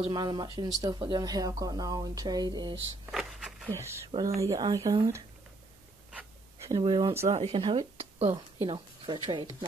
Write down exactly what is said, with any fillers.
man of the matches and stuff, but the only hit I've got now in trade is this Red Legged eye card. If anybody wants that, you can have it. Well, you know, for a trade.